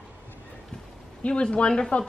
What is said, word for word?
He was wonderful.